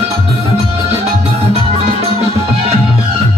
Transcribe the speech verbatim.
(no speech)